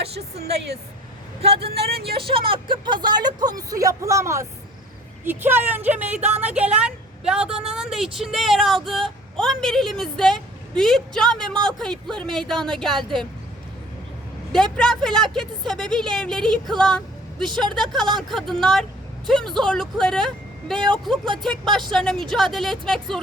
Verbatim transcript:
karşısındayız. Kadınların yaşam hakkı pazarlık konusu yapılamaz. İki ay önce meydana gelen ve Adana'nın da içinde yer aldığı on bir ilimizde büyük can ve mal kayıpları meydana geldi. Deprem felaketi sebebiyle evleri yıkılan, dışarıda kalan kadınlar tüm zorlukları ve yoklukla tek başlarına mücadele etmek zorunda.